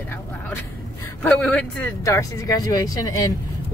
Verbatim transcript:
Out loud. But we went to Darcy's graduation and